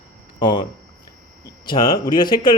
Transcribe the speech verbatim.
어, 자, 우리가 색깔